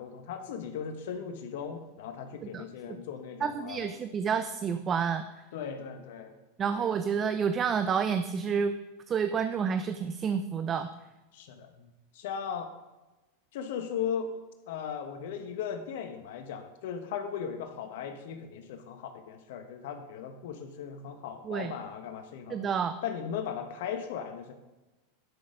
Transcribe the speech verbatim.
他自己就是深入其中，然后他去给那些人做那种。他自己也是比较喜欢。对对对。然后我觉得有这样的导演，其实作为观众还是挺幸福的。是的，像就是说，呃，我觉得一个电影来讲，就是它如果有一个好的 I P，肯定是很好的一件事儿，就是它觉得故事是很好，饱对，满啊，干嘛是一个很好。是的。但你能不能把它拍出来，就是